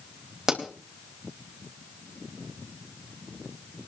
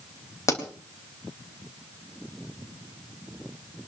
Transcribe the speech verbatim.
(no speech)